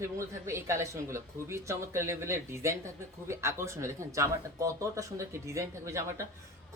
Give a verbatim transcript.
থাকবে এই কালেকশনগুলো খুবই চমৎকার লেভেলের ডিজাইন থাকবে, খুবই আকর্ষণীয়। দেখেন জামাটা কতটা সুন্দর একটি ডিজাইন থাকবে, জামাটা